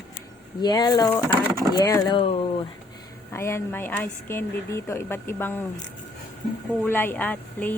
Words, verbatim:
Yellow at yellow. Ayan, may ice candy dito. Iba't ibang kulay at flavor.